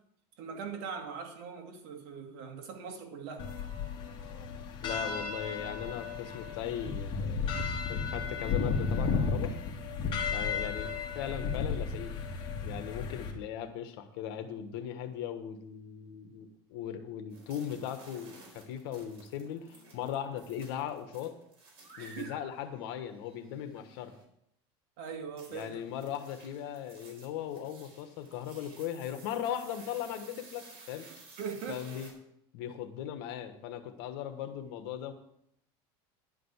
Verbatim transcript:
في المكان بتاعنا، ما اعرفش ان هو موجود في في في هندسات مصر كلها. لا والله، يعني انا القسم بتاعي خدت كذا ماده تبع كهرباء، يعني فعلا فعلا لسعيد. يعني ممكن تلاقيه قاعد بيشرح كده عادي والدنيا هاديه وال... وال- والتون بتاعته خفيفه وسيمبل، مره واحده تلاقيه زعق وشاط. مش بيزعق لحد معين، هو بيندمج مع الشرح. ايوه يعني فهمتك. مره واحده تلاقيه بقى اللي هو اول ما توصل كهرباء للكويل هيروح مره واحده مطلع ماجنتيك فلكس، فاهم؟ فاهمني؟ بيخضنا معاه. فانا كنت عايز اعرف برضو الموضوع ده